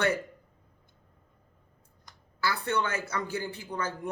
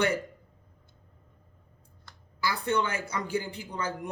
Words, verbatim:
but I feel like I'm getting people like